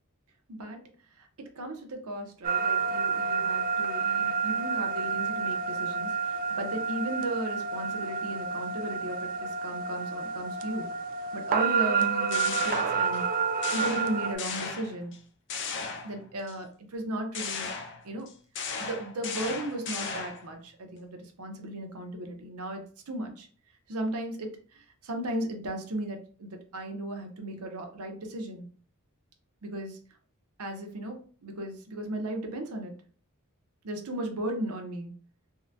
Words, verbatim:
But it comes with a cost, right? Like you, you have to, you, you do have the agency to make decisions, but then even the responsibility and accountability of it is come comes on comes to you. But earlier, when we were really kids, and even if we made a wrong decision, then uh, it was not really, you know, the the burden was not that much. I think of the responsibility and accountability. Now it's too much. So sometimes it sometimes it does to me that that I know I have to make a ro- right decision, because as if you know because because my life depends on it. There's too much burden on me.